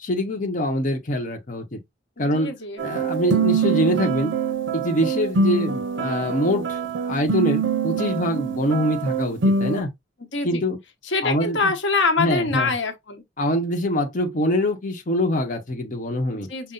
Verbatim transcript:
সেদিকেও কিন্তু আমাদের খেয়াল রাখা উচিত। জি, কারণ জি। অ্যা আপনি নিশ্চয়ই জেনে থাকবেন, একটি দেশের যে আ মোট আয়তনের পঁচিশ ভাগ বনভূমি থাকা উচিত, তাই না? জি, জি। কিন্তু সেটা আমাদের কিন্তু আসলে আমাদের হ্যাঁ, হ্যাঁ। নাই এখন। আমাদের দেশে মাত্র পনেরো কি ষোল ভাগ আছে কিন্তু বনভূমি। জি, জি।